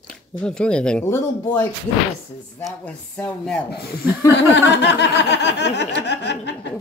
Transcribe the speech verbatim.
It's not doing anything. Little boy penises. That was so mellow.